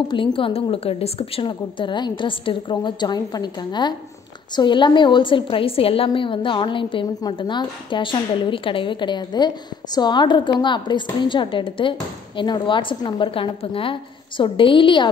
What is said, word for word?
Group link வந்து உங்களுக்கு டிஸ்கிரிப்ஷனில் கொடுத்துட்றேன். இன்ட்ரெஸ்ட் இருக்கிறவங்க ஜாயின் பண்ணிக்கோங்க. ஸோ எல்லாமே ஹோல்சேல் ப்ரைஸ், எல்லாமே வந்து ஆன்லைன் பேமெண்ட் மட்டும்தான், கேஷ் ஆன் டெலிவரி கிடையவே கிடையாது. ஸோ ஆர்டர் இருக்கவங்க அப்படியே ஸ்க்ரீன்ஷாட் எடுத்து என்னோடய வாட்ஸ்அப் நம்பருக்கு அனுப்புங்க. So daily